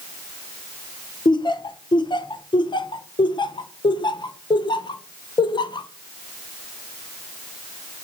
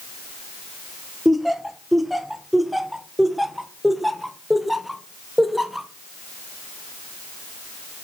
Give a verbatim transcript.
(no speech)